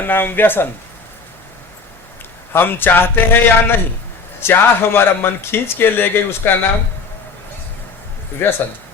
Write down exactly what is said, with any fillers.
नाम व्यसन। हम चाहते हैं या नहीं, चाह हमारा मन खींच के ले गई, उसका नाम व्यसन।